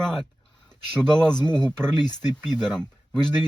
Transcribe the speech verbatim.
що дала змогу пролізти підарам. Ви ж дивіться.